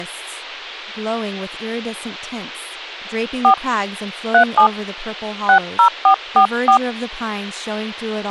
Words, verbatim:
glowing with iridescent tints, draping the crags and floating over the purple hollows, the verdure of the pines showing through it all.